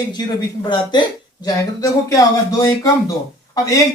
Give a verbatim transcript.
एक जीरो बीच में बढ़ाते जाएंगे तो देखो क्या होगा, दो एकम दो। अब एक